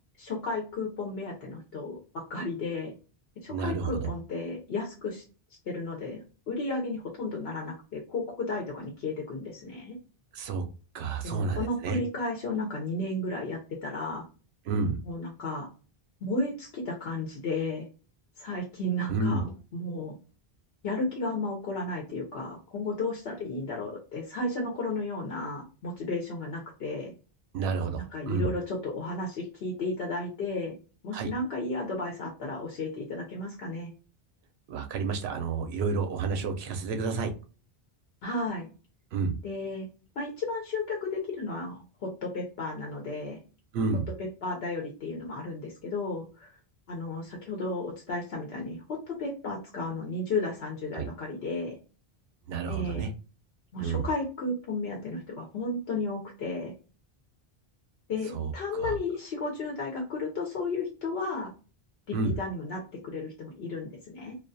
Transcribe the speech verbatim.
初回クーポン目当ての人ばっかりで、初なるほど。回クーポンって安くししてるので、売り上げにほとんどならなくて、広告代とかに消えてくんですね。そっか、でも、そうなんこの繰りですね。返しをなんかにねんぐらいやってたら、うん。もうなんか、燃え尽きた感じで、最近なんか、うん。もう、やる気があんま起こらないというか、今後どうしたらいいんだろうって、最初の頃のようなモチベーションがなくて、なるほど。なんかいろいろうん。ちょっとお話聞いていただいて、もしなんはい。かいいアドバイスあったら教えていただけますかね。わかりました。あの、いろいろお話を聞かせてください。はい。うん。で、まあ、一番集客できるのはホットペッパーなので、ホットうん。ペッパー頼りっていうのもあるんですけど、あの、先ほどお伝えしたみたいに、ホットペッパー使うのにじゅう代、さんじゅうはい。代ばかりで、なるほどで、ね。もう初うん。回クーポン目当ての人が本当に多くて、で、たんまそうか。によん、ごじゅう代が来ると、そういう人はリピーターうん。にもなってくれる人もいるんですね。